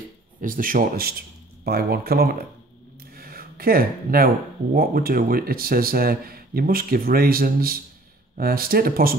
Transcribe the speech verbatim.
is the shortest by one kilometre. Okay, now what we do, it says uh, you must give reasons, uh, state the possible